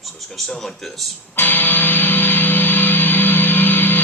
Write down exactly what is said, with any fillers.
So it's going to sound like this.